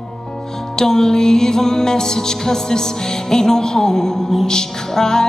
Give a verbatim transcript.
Don't leave a message, cause this ain't no home. And she cried.